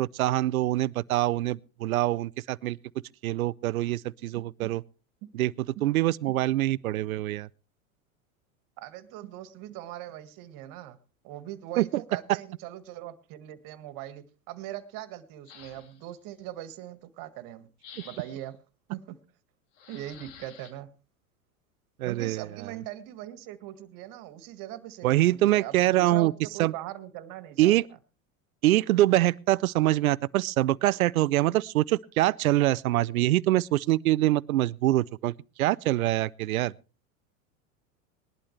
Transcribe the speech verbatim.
प्रोत्साहन दो, उन्हें बताओ, उन्हें बुलाओ, उनके साथ मिलके कुछ खेलो, करो, ये सब चीज़ों को करो। देखो तो तुम भी बस मोबाइल में ही पड़े हुए हो यार। अरे तो दोस्त भी तो हमारे वैसे ही है ना। वो भी तो वही तो कहते हैं कि चलो चलो अब खेल लेते हैं मोबाइल ही। अब मेरा क्या गलती है उसमें? अब दोस्ती जब ऐसे हैं तो क्या करें हम? बताइए आप। यही दिक्कत है ना। क्योंकि अरे सबकी यार, मेंटालिटी वही सेट हो चुकी है ना, उसी जगह पे सेट हो वही तो चुकी मैं है। अब कह रहा दूसरा हूँ उठ कि के कोई सब बाहर निकलना नहीं एक चाहता। एक दो बहकता तो समझ में आता, पर सबका सेट हो गया मतलब सोचो क्या चल रहा है समाज में। यही तो मैं सोचने के लिए मतलब मजबूर हो चुका हूँ कि क्या चल रहा है आखिर यार।